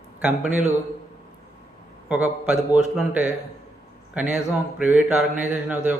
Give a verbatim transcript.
కంపెనీలు ఒక పది పోస్టులు ఉంటే కనీసం ప్రైవేట్ ఆర్గనైజేషన్ అయితే